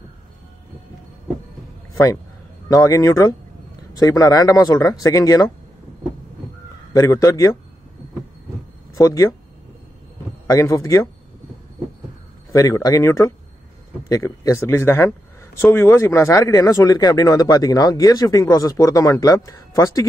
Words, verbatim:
Fine. Now again neutral. So இப்போ நான் ரேண்டமாக சொல்கிறேன். Second கியர்னா very good. Third gear, fourth gear, again fifth gear, very good. Again neutral, S release the hand. So viewers இப்போ நான் sir கிட்ட என்ன சொல்லியிருக்கேன் அப்படின்னு வந்து பார்த்தீங்கன்னா கியர் ஷிஃப்டிங் ப்ராசஸ் பொறுத்த மட்டும் ஃபர்ஸ்ட்